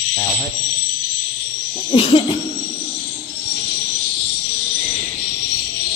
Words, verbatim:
Tèo hết.